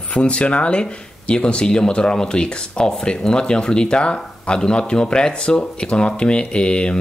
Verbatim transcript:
Funzionale, io consiglio Motorola Moto X, offre un'ottima fluidità ad un ottimo prezzo e con ottime eh,